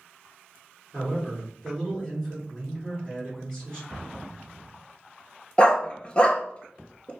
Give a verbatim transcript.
However, the little infant leaned her head against his shoulder.